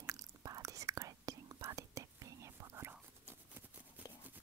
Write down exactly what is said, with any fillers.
바디 스크래칭, 바디 탭핑 해보도록 할게요.